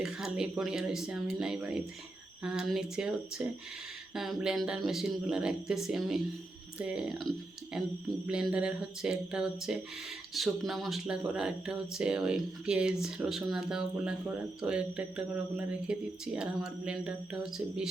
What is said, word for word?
খালি পড়িয়া রয়েছে, আমি নাই বাড়িতে। আর নিচে হচ্ছে ব্লেন্ডার মেশিনগুলো রাখতেছি আমি। তো ব্লেন্ডারের হচ্ছে একটা হচ্ছে শুকনো মশলা করা, একটা হচ্ছে ওই পেঁয়াজ রসুন আদা ওগুলা করা। তো একটা একটা করে ওগুলো রেখে দিচ্ছি। আর আমার ব্লেন্ডারটা হচ্ছে বিশ